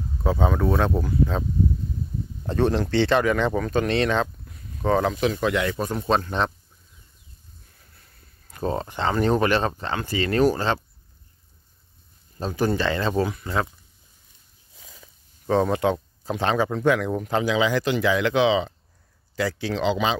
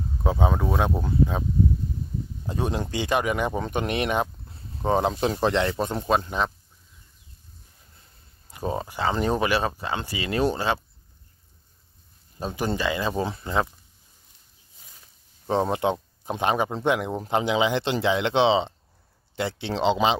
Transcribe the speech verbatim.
ก็พามาดูนะผมนะครับอายุหนึ่งปีเก้าเดือนนะครับผมต้นนี้นะครับก็ลำต้นก็ใหญ่พอสมควรนะครับก็สามนิ้วไปแล้วครับสามสี่นิ้วนะครับลำต้นใหญ่นะครับผมนะครับก็มาตอบคำถามกับเพื่อนๆนะครับผมทำอย่างไรให้ต้นใหญ่แล้วก็แตกกิ่งออกมา